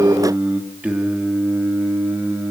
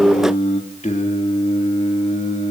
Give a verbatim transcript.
(no speech)